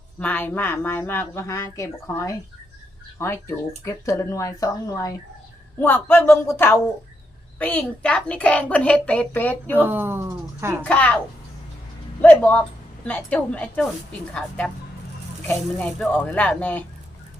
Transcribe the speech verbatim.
ไม้มาไม้มาก็หาเก็บหอยหอยจูบเก็บเทละหน่วยสองหน่วยงวกไปเบิ่งกูเฒ่าปิ้งจับนี่แข้งเพิ่นเฮ็ดเป็ดเป็ดอยู่กินข้าวเลยบอกแม่โจ้แม่โจ้ปิ้งข้าวจับแข้งมันไงไปออกแล้วแน่